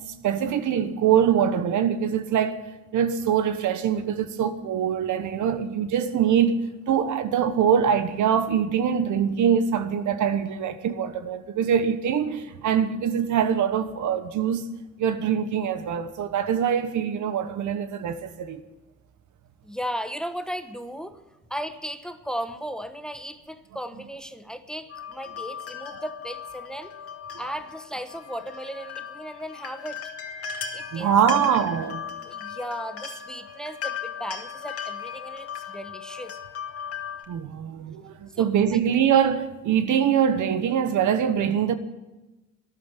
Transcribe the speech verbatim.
specifically cold watermelon, because it's like, you know, it's so refreshing because it's so cold, and you know you just need to, the whole idea of eating and drinking is something that I really like in watermelon, because you're eating and because it has a lot of uh, juice, you're drinking as well. So that is why I feel, you know, watermelon is a necessary. Yeah, you know what I do? I take a combo. I mean, I eat with combination. I take my dates, remove the pits, and then add the slice of watermelon in between, and then have it. It tastes, Wow. yeah, the sweetness, the it balances up everything, and it's delicious. Wow. So basically, you're eating, you're drinking, as well as you're breaking the